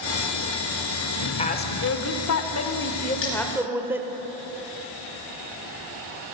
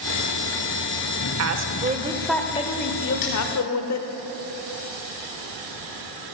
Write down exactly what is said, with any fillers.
Ask for a new cut and refill to have fun with it.